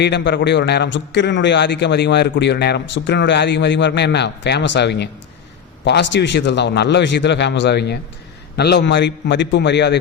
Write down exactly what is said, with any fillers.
இடம் பெறக்கூடிய ஒரு நேரம், சுக்கிரனுடைய ஆதிக்கம் அதிகமாக இருக்கக்கூடிய ஒரு நேரம். சுக்கிரனுடைய ஆதிக்கம் அதிகமாக இருக்குன்னா என்ன, ஃபேமஸ் ஆவீங்க. பாசிட்டிவ் விஷயத்தில் தான், ஒரு நல்ல விஷயத்தில் ஃபேமஸ் ஆவீங்க. நல்ல மதி மதிப்பு மரியாதை